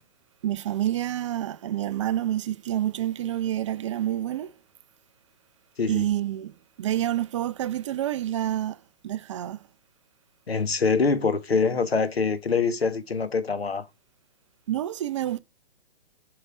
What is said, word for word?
Mi familia, mi hermano me insistía mucho en que lo viera, que era muy bueno. Sí, sí. Y veía unos pocos capítulos y la dejaba. ¿En serio? ¿Y por qué? O sea, ¿qué, qué le viste así que no te tramaba? No, sí me gustó.